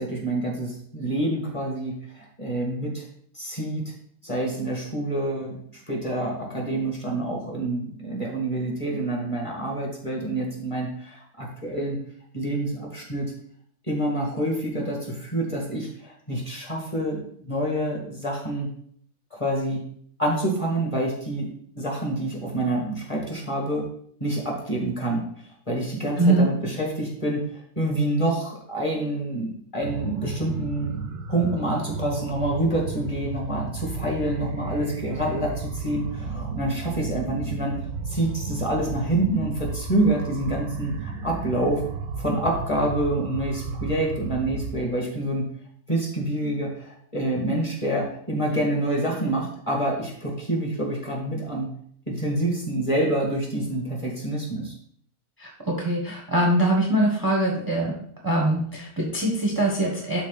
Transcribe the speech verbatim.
der durch mein ganzes Leben quasi, äh, mitzieht, sei es in der Schule, später akademisch, dann auch in in der Universität und dann in meiner Arbeitswelt und jetzt in meinem aktuellen Lebensabschnitt immer mal häufiger dazu führt, dass ich nicht schaffe, neue Sachen quasi anzufangen, weil ich die Sachen, die ich auf meinem Schreibtisch habe, nicht abgeben kann, weil ich die ganze Zeit damit Mhm. beschäftigt bin, irgendwie noch einen einen bestimmten Punkt noch mal anzupassen, noch mal rüberzugehen, noch mal zu feilen, noch mal alles gerade zu ziehen und dann schaffe ich's einfach nicht und dann zieht das alles nach hinten und verzögert diesen ganzen Ablauf von Abgabe und neues Projekt und dann nächstes Projekt, weil ich bin so 'n wissbegieriger, äh, Mensch, der immer gerne neue Sachen macht, aber ich blockiere mich, glaube ich, grad mit am intensivsten selber durch diesen Perfektionismus. Okay, ähm, da habe ich mal 'ne Frage. Äh, ähm, bezieht sich das jetzt e